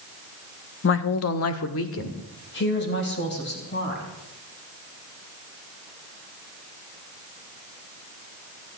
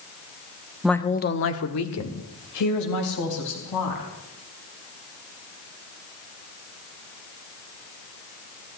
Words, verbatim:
My hold on life would weaken. Here is my source of supply.